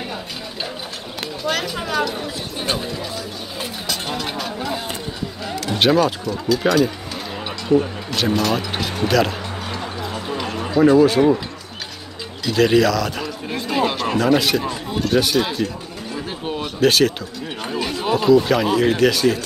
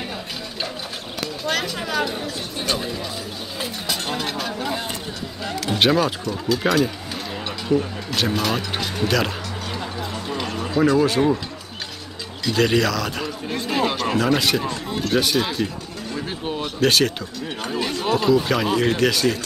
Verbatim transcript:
الجماعة كوب يعني جماعة درة هنا هو سووا دري هذا نانسي دسيتي دسيتو كوب يعني دسيت